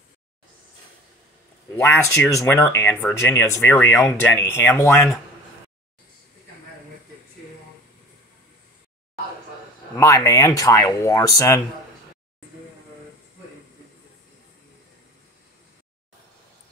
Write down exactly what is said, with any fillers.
Last year's winner and Virginia's very own Denny Hamlin. My man, Kyle Larson.